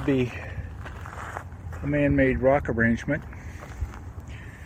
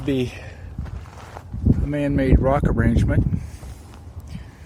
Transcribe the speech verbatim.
The man-made rock arrangement